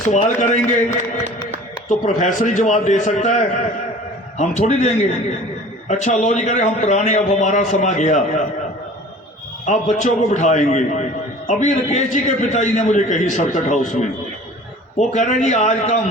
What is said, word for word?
सवाल करेंगे तो प्रोफेसर ही जवाब दे सकता है, हम थोड़ी देंगे। अच्छा लो जी करें हम पुराने, अब हमारा समा गया, अब बच्चों को बिठाएंगे। अभी राकेश जी के पिताजी ने मुझे कही सर्किट हाउस में, वो कह रहे जी आज का